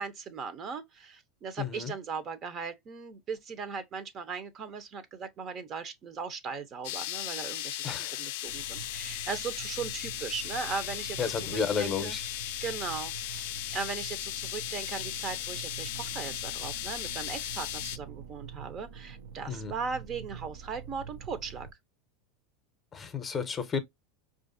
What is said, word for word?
mein Zimmer, ne? Das habe ich Mhm. dann sauber gehalten, bis sie dann halt manchmal reingekommen ist und hat gesagt: „Mach mal den Saust Saustall sauber“, ne, weil da irgendwelche Sachen rumgeflogen sind. Das ist so t schon typisch, ne? Aber wenn ich jetzt Ja, so das hatten wir alle, glaube zurückdenke ich. genau. Aber wenn ich jetzt so zurückdenke an die Zeit, wo ich jetzt ich pochte da jetzt da drauf, ne, mit meinem Ex-Partner zusammen gewohnt habe, das Mhm. war wegen Haushalt, Mord und Totschlag. Das hört sich auf jeden